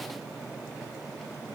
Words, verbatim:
(no speech)